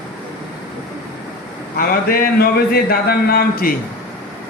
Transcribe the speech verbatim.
আমাদের নবীজির দাদার নাম কি?